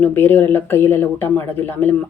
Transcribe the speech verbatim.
ಇನ್ನು ಬೇರೆಯವರೆಲ್ಲ ಕೈಯಲ್ಲೆಲ್ಲ ಊಟ ಮಾಡೋದಿಲ್ಲ. ಆಮೇಲೆ